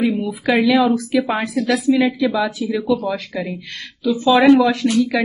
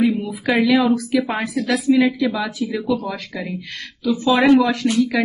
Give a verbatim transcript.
Remove कर लें और उसके पाँच से दस मिनट के बाद चेहरे को वॉश करें। तो फौरन वॉश नहीं करना।